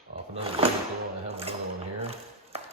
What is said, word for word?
Off another vehicle, I have another one here.